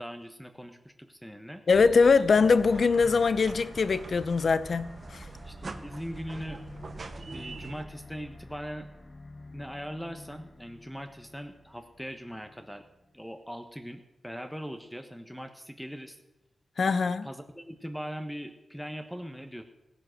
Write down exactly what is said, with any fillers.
Daha öncesinde konuşmuştuk seninle. Evet evet, ben de bugün ne zaman gelecek diye bekliyordum zaten. İşte izin gününü e, cumartesiden itibaren ne ayarlarsan, yani cumartesiden haftaya cumaya kadar o altı gün beraber olacağız. Hani cumartesi geliriz. Hı hı. Pazardan itibaren bir plan yapalım mı? Ne diyor?